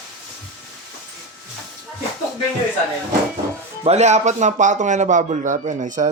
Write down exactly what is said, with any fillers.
TikTok din yung isa nila. Bali, apat na patong nga na bubble wrap. Yan, isa,